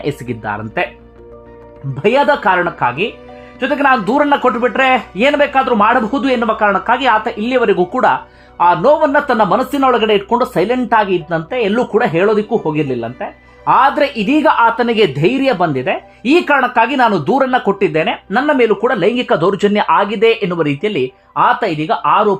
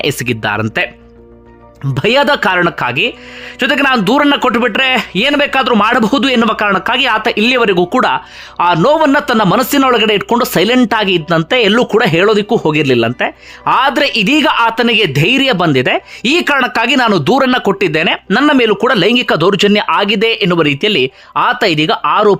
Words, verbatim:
ಎಸಗಿದ್ದಾರಂತೆ. ಭಯದ ಕಾರಣಕ್ಕಾಗಿ, ಜೊತೆಗೆ ನಾನು ದೂರನ್ನು ಕೊಟ್ಟುಬಿಟ್ರೆ ಏನು ಬೇಕಾದರೂ ಮಾಡಬಹುದು ಎನ್ನುವ ಕಾರಣಕ್ಕಾಗಿ ಆತ ಇಲ್ಲಿಯವರೆಗೂ ಕೂಡ ಆ ನೋವನ್ನು ತನ್ನ ಮನಸ್ಸಿನ ಒಳಗಡೆ ಇಟ್ಕೊಂಡು ಸೈಲೆಂಟ್ ಆಗಿ ಇದ್ದಂತೆ, ಎಲ್ಲೂ ಕೂಡ ಹೇಳೋದಕ್ಕೂ ಹೋಗಿರಲಿಲ್ಲಂತೆ. ಆದರೆ ಇದೀಗ ಆತನಿಗೆ ಧೈರ್ಯ ಬಂದಿದೆ, ಈ ಕಾರಣಕ್ಕಾಗಿ ನಾನು ದೂರನ್ನು ಕೊಟ್ಟಿದ್ದೇನೆ, ನನ್ನ ಮೇಲೂ ಕೂಡ ಲೈಂಗಿಕ ದೌರ್ಜನ್ಯ ಆಗಿದೆ ಎನ್ನುವ ರೀತಿಯಲ್ಲಿ ಆತ ಇದೀಗ ಆರೋಪ